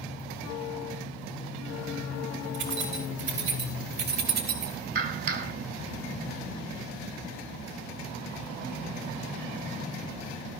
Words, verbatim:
(no speech)